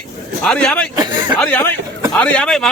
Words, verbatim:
ఆరు యాభై ఆరు యాభై ఆరు యాభై